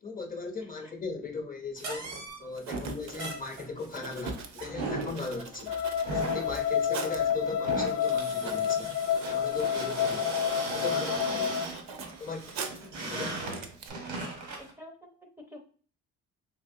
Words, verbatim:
তো বলতে পারো যে মার্কেটে হ্যাবিটও হয়ে গেছিল। তো বলবো যে মার্কেটে খুব খারাপ লাগছে, এখন ভালো লাগছে। এই মার্কেট সেক্টরে আজকে তো মানুষের মতো মানুষ যাচ্ছে, আমাদের তোমার